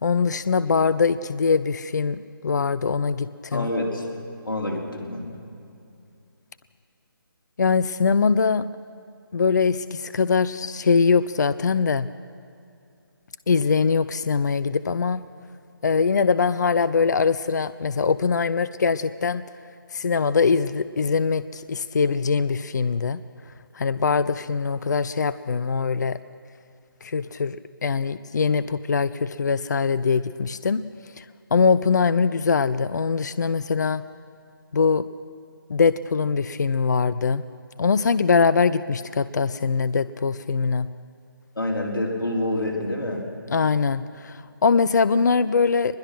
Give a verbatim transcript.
Onun dışında Barda iki diye bir film vardı. Ona Aa, gittim. evet. Ona da gittim ben. Yani sinemada böyle eskisi kadar şey yok zaten de. İzleyeni yok sinemaya gidip ama e, yine de ben hala böyle ara sıra mesela Oppenheimer gerçekten sinemada izle- izlemek isteyebileceğim bir filmdi. Hani barda filmini o kadar şey yapmıyorum. O öyle kültür yani yeni popüler kültür vesaire diye gitmiştim. Ama Oppenheimer güzeldi. Onun dışında mesela bu Deadpool'un bir filmi vardı. Ona sanki beraber gitmiştik hatta seninle Deadpool filmine. Aynen, Deadpool Wolverine değil mi? Aynen. O mesela bunlar böyle